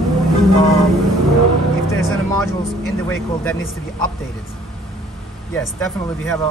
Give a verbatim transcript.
um, if there's any modules in the vehicle that needs to be updated. Yes, definitely we have a